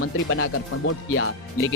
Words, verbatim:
मंत्री बनाकर प्रमोट किया, लेकिन